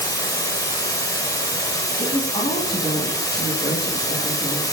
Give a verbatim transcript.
It was odd to go to the grocery store again.